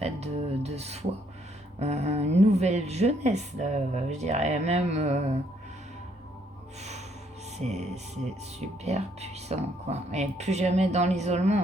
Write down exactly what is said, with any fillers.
de, de soi, euh, une nouvelle jeunesse, là, je dirais même, euh, c'est super puissant, quoi, et plus jamais dans l'isolement.